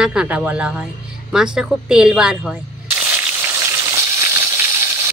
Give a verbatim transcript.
কাঁটা বলা হয়। মাছটা খুব তেল বার হয়।